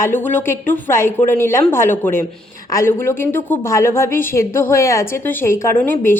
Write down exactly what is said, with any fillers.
আলুগুলোকে একটু ফ্রাই করে নিলাম ভালো করে। আলুগুলো কিন্তু খুব ভালোভাবেই সেদ্ধ হয়ে আছে, তো সেই কারণে বেশি